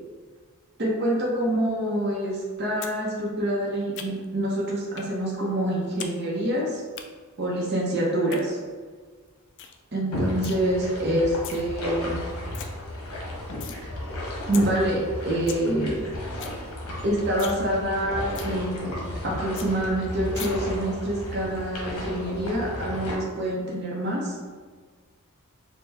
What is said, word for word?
Te cuento cómo está estructurada la in- nosotros hacemos como ingenierías o licenciaturas. Entonces, este, vale, eh, está basada en aproximadamente ocho semestres cada ingeniería, algunas pueden tener más.